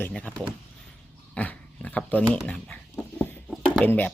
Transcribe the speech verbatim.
เลยนะครับผมอ่ะนะครับตัวนี้นะครับเป็นแบบ